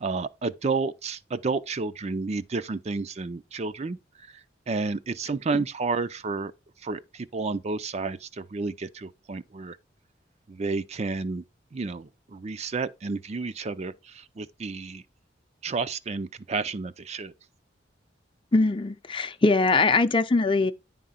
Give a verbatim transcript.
uh, adults, adult children need different things than children, and it's sometimes hard for for people on both sides to really get to a point where they can, you know, reset and view each other with the trust and compassion that they should. Mhm. Yeah, I I definitely